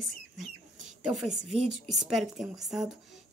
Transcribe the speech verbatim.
Né? Então foi esse vídeo, espero que tenham gostado.